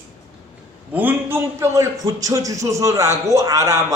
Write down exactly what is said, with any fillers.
문둥병을 고쳐주소서라고 알아봐.